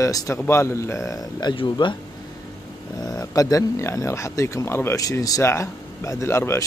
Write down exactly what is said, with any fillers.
استقبال الأجوبة غدا، يعني راح أعطيكم أربعة وعشرين ساعة. بعد ال أربعة وعشرين